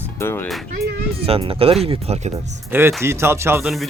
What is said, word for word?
Dön oraya. Sen ne kadar iyi bir park edersin. Evet, Yiğit Alp Çavdar'ın